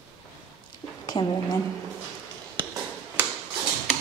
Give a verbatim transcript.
cameraman.